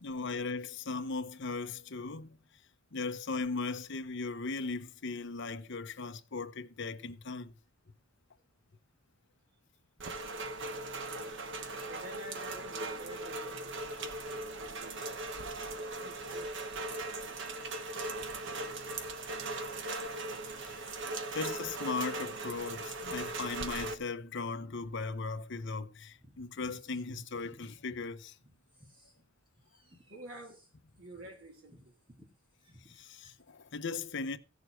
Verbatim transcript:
No, I read some of hers too. They're so immersive, you really feel like you're transported back in time. That's a smart approach. I find myself drawn to biographies of interesting historical figures. Who have you read recently? I just finished